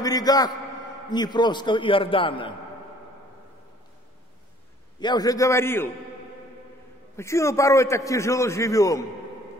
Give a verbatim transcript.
берегах Днепровского Иордана. Я уже говорил, почему порой так тяжело живем?